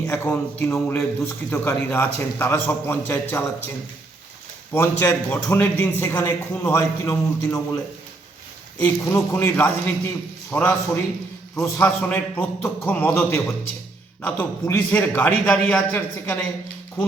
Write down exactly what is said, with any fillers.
এখন তৃণমূলের দুষ্কৃতকারীরা আছেন, তারা সব পঞ্চায়েত চালাচ্ছেন। পঞ্চায়েত গঠনের দিন সেখানে খুন হয় তৃণমূল তৃণমূলে। এই খুনোখুনির রাজনীতি সরাসরি প্রশাসনের প্রত্যক্ষ মদতে হচ্ছে, না তো পুলিশের গাড়ি দাঁড়িয়ে আছে সেখানে খুন